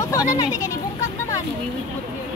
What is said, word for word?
Photo na natin, ganibungkag naman.